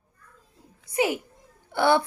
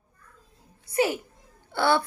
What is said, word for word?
See, uh,